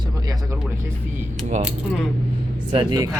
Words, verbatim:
ฉันบอกอยากจะกระดูกในเคสซี่บอกสวัสดี